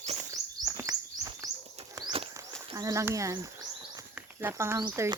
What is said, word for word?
ano lang yan, wala pang thirty